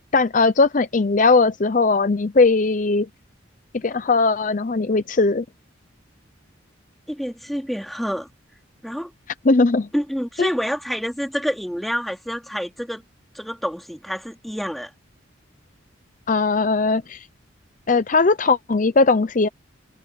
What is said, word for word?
当呃做成饮料的时候哦，你会一边喝，然后你会吃。一边吃一边喝，然后嗯嗯，所以我要猜的是这个饮料，还是要猜这个这个东西它是一样的？呃呃，它是同一个东西。